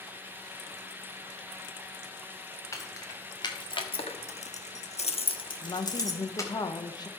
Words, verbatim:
Manchmal sind total